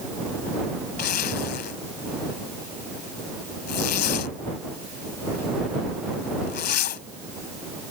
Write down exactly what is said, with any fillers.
(no speech)